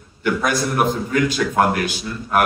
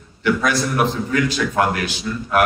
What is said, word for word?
the president of the Wilczek Foundation, uh,